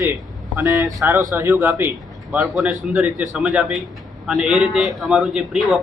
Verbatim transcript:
અને સારો સહયોગ આપી બાળકોને સુંદર રીતે સમજ આપી અને એ રીતે અમારું જે પ્રી